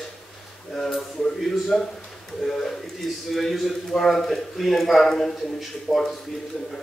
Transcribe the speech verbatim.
uh, for user. Uh, it is uh, used to warrant a clean environment in which report is built and